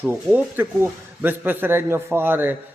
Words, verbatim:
оптику безпосередньо фари,